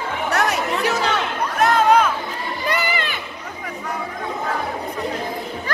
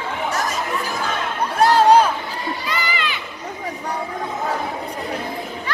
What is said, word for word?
Давай, Юна!